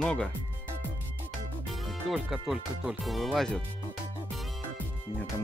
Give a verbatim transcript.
много. Только-только-только вылазят. У меня там